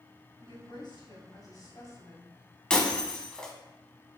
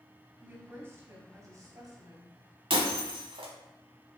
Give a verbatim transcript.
We embraced him as a specimen.